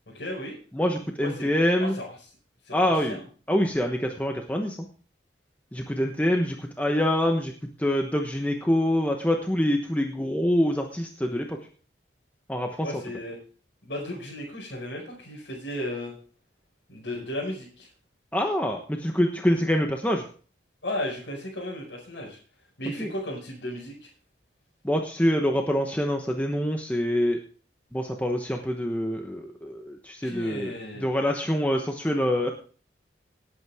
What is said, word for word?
Ok, oui. Moi, j'écoute Ouais, c'est. Ah, N T M. c'est c'est Ah oui, ancien. ah oui, c'est années quatre-vingts quatre-vingt-dix, hein. J'écoute N T M, j'écoute I A M, j'écoute euh, Doc Gynéco, enfin, tu vois, tous les, tous les gros artistes de l'époque. En rap Ouais, français, en tout cas. c'est. Bah, donc, je l'écoute, je savais même pas qu'il faisait euh, de, de la musique. Ah, mais tu, le connais- tu connaissais quand même le personnage? Ouais, je connaissais quand même le personnage. Mais il Ok. fait quoi comme type de musique? Bon, tu sais, le rap à l'ancienne, hein, ça dénonce et... Bon, ça parle aussi un peu de... euh, tu sais, Ok. de, de relations euh, sensuelles. euh.